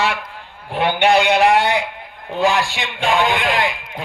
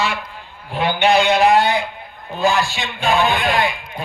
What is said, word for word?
भोंगा गेलाय वाशिम